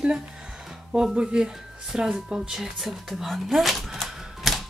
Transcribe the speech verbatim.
для обуви. Сразу получается вот ванна.